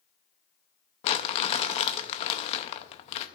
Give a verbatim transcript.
(no speech)